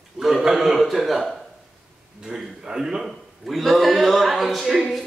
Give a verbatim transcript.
Look, look, look, check it out. How you know? We love, we love on the streets.